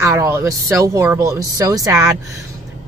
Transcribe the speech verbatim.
at all. It was so horrible. It was so sad.